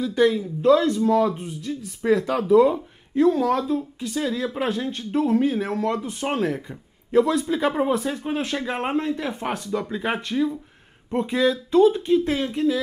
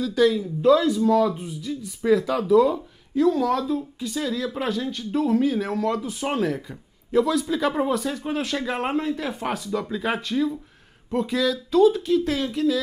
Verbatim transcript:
Ele tem dois modos de despertador e um modo que seria para a gente dormir, né? O modo soneca. Eu vou explicar para vocês quando eu chegar lá na interface do aplicativo, porque tudo que tem aqui nele